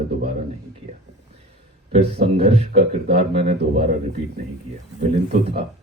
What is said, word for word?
दोबारा नहीं किया। फिर संघर्ष का किरदार मैंने दोबारा रिपीट नहीं किया। विलेन तो था,